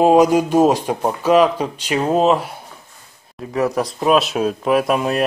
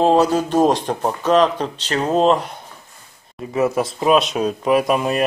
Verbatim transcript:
По поводу доступа, как тут, чего, ребята спрашивают, поэтому я